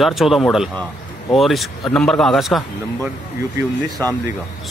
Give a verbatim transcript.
हजार चौदह मॉडल। हाँ। और इस नंबर कहाँ का इसका? नंबर यूपी उन्नीस शामली का।